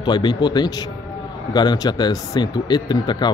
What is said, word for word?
Toy bem potente, garante até cento e trinta cavalos.